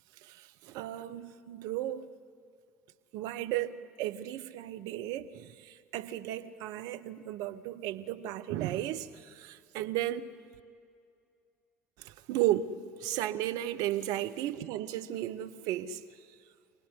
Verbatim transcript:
Um, bro, why do every Friday I feel like I am about to enter paradise, and then boom, Sunday night anxiety punches me in the face.